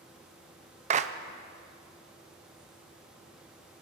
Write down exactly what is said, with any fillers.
(no speech)